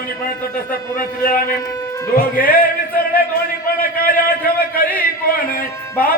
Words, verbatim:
पण तटस्थ पुरस्त्रे आम्ही दोघे विसरले दोन्ही पण कार्य आठव करी कोण